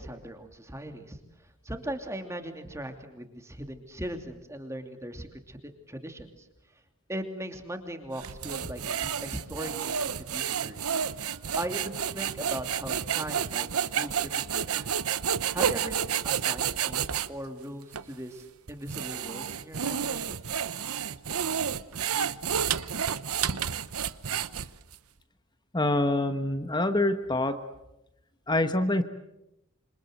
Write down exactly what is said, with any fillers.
have their own societies. Sometimes I imagine interacting with these hidden citizens and learning their secret tradi- traditions. It makes mundane walks feels like exploring a secret universe. I even think about how time might move differently. Have you ever seen assigned names or runes to this invisible world in your head? Um, another thought I sometimes